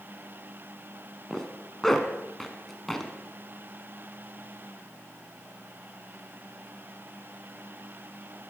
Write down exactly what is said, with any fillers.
(no speech)